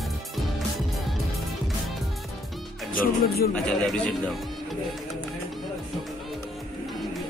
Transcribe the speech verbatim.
আচ্ছা রিজেক্ট দাও।